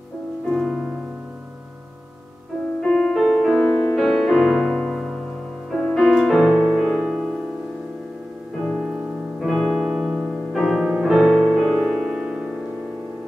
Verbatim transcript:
(no speech)